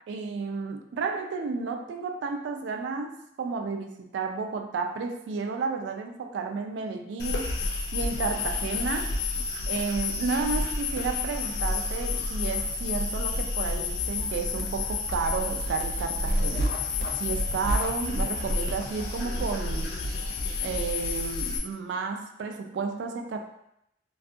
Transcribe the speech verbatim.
Em, realmente no tengo tantas ganas como de visitar Bogotá. Prefiero, la verdad, enfocarme en Medellín y en Cartagena. Em, nada más quisiera preguntarte si es cierto lo que por ahí dicen que es un poco caro estar en Cartagena. Si es caro, ¿me recomiendas ir como con em, más presupuesto hacia Cartagena?